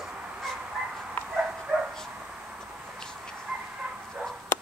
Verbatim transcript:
(no speech)